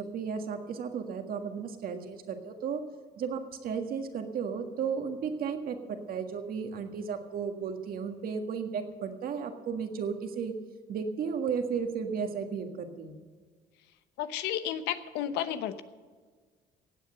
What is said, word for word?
जब भी ऐसा आपके साथ होता है तो आप अपना स्टाइल चेंज करते हो, तो जब आप स्टाइल चेंज करते हो तो उन पे क्या इम्पैक्ट पड़ता है? जो भी आंटीज़ आपको बोलती हैं, उन पे कोई इम्पैक्ट पड़ता है? आपको मैच्योरिटी से देखती हैं वो या फिर फिर भी ऐसा ही बिहेव करती हैं? एक्चुअली इम्पैक्ट उन पर नहीं पड़ता।